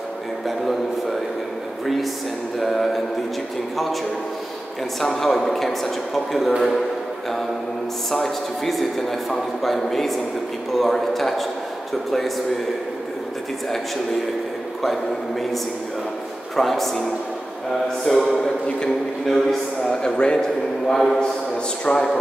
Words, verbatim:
in Babylon of uh, Greece and, uh, and the Egyptian culture. And somehow it became such a popular um, site to visit, and I found it quite amazing that people are attached to a place where, that is actually a, a quite an amazing uh, crime scene. Uh, so uh, you can you notice uh, a red and white uh, stripe